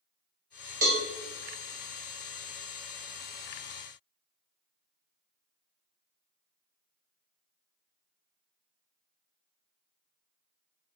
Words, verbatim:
(no speech)